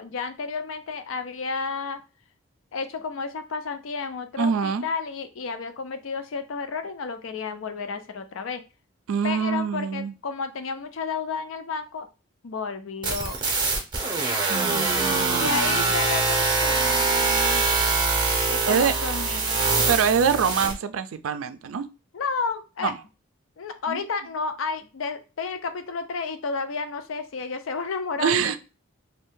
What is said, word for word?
Ya anteriormente había hecho como esas pasantías en otro Ujú. hospital y, y había cometido ciertos errores y no lo quería volver a hacer otra vez. Pero porque Mm. como tenía mucha deuda en el banco, volvió. Y ahí fue la decepción que Es de, pasó conmigo. pero es de romance principalmente, ¿no? No, eh, No. no, ahorita no hay, de- estoy en el capítulo tres y todavía no sé si ella se va a enamorar o no.